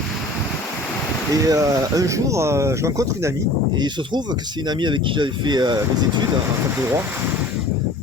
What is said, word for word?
Et euh, un jour, euh, je rencontre une amie, et il se trouve que c'est une amie avec qui j'avais fait euh, mes études en fac de droit.